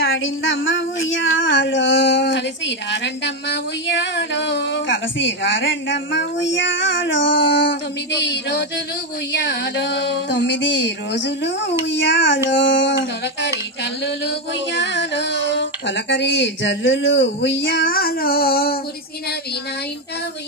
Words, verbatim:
ఆడిందమ్మ ఉయ్యాలో కలిసిరా రెండమ్మ ఉయ్యాలో కలిసిరా రెండమ్మ ఉయ్యాలో తొమ్మిది రోజులు ఉయ్యాలో తొమ్మిది రోజులు ఉయ్యాలో తొలకరి జల్లులు ఉయ్యాలో తొలకరి జల్లులు ఉయ్యాలో కురిసిన వినా ఇంట